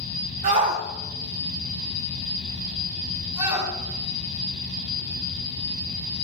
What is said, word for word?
(no speech)